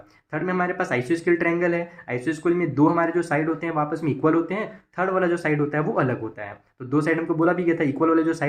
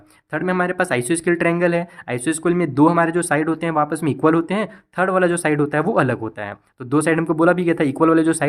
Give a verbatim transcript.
Third में हमारे पास आइसोस्केल triangle है। आइसोस्केल में दो हमारे जो साइड होते हैं वो आपस में इक्वल होते हैं, थर्ड वाला जो साइड होता है वो अलग होता है। तो दो साइड हमको बोला भी गया था, इक्वल वाले जो साइड